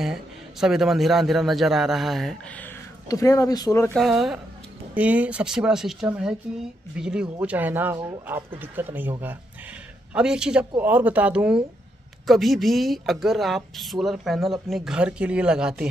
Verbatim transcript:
सब एकदम अंधेरा अंधेरा नज़र आ रहा है। तो फ्रेंड अभी सोलर का ये सबसे बड़ा सिस्टम है कि बिजली हो चाहे ना हो आपको दिक्कत नहीं होगा। अब एक चीज़ आपको और बता दूं, कभी भी अगर आप सोलर पैनल अपने घर के लिए लगाते हैं